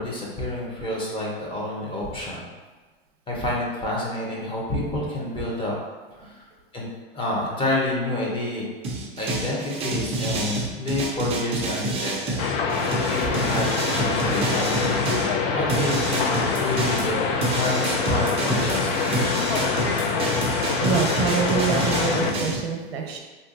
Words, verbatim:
Disappearing feels like the only option. I find it fascinating how people can build up in, uh, entirely new ide- identities and live for years unaffected, as if they hadn't changed themselves. I think it's really the hardest part of adjusting. Well, probably letting the reflection